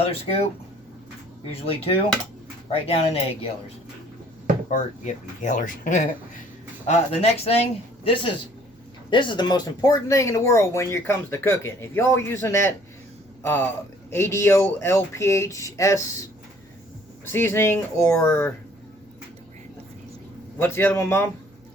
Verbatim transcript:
Another scoop, usually two, right down in the egg yellers. Or, yep, yellers. uh, the next thing, this is this is the most important thing in the world when it comes to cooking. If y'all using that uh, A D O L P H S seasoning or what's the other one, Mom?